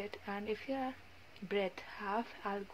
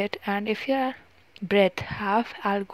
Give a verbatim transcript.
it, and if your breath have alcohol